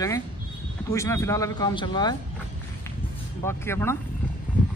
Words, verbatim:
तो इसमें फिलहाल अभी काम चल रहा है, बाकी अपना